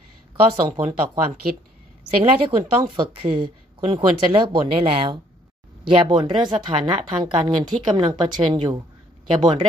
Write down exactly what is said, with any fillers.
ก็ส่งผลต่อความคิดสิ่งแรกที่คุณต้องฝึกคือคุณควรจะเลิกบ่นได้แล้วอย่าบ่นเรื่องสถานะทางการเงินที่กำลังเผชิญอยู่อย่าบ่น